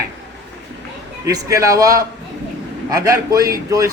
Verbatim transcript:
इसके अलावा अगर कोई जो